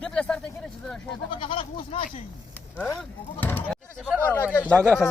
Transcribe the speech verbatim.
جيب لي صارت كده شيء بابا خلاص مو سماشي ها بابا